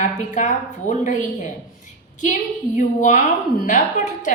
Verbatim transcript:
अध्यापिका बोल रही है, किम युवाओं न पढ़ता